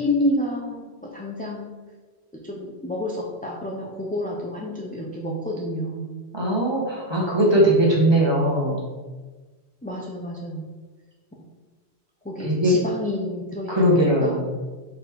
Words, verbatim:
끼니가 뭐 당장 좀 먹을 수 없다 그러면 고거라도 한 줌 이렇게 먹거든요. 아. 아 그것도 되게 좋네요. 맞아요, 맞아요. 어 거기에 이제 되게 지방이 들어있다 보니까 그러게요.